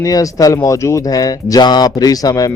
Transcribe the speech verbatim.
स्थल मौजूद हैं जहां फ्री समय